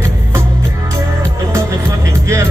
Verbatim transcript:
(no speech)